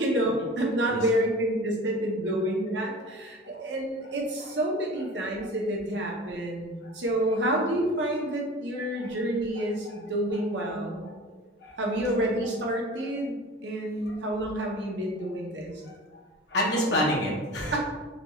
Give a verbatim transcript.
You know, I'm not Yes. very consistent in doing that. And it's so many times that it happened. So, how do you find that your journey is doing well? Have you already started? And how long have you been doing this? I'm just planning it.